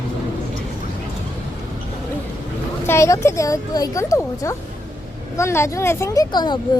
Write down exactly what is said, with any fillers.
자, 이렇게 되었고요. 이건 또 뭐죠? 이건 나중에 생길 거나 뭐.